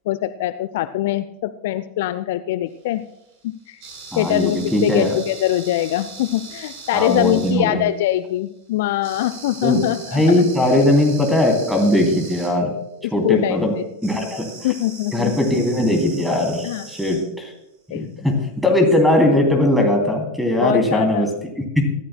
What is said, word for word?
हो सकता है तो साथ में सब फ्रेंड्स प्लान करके देखते हैं। हाँ थिएटर ये में भी फिर से ठीक है गेट यार। टुगेदर हो जाएगा। तारे हाँ बहुत जमीन दिन की हो याद आ गए। जाएगी माँ। तो भाई तारे जमीन पता है कब देखी थी यार? छोटे स्कूल टाइम पे। मतलब घर पे घर पे टीवी में देखी थी यार। हाँ शिट। तब इतना रिलेटेबल लगा था कि यार बहुत ईशान ज्यादा। अवस्थी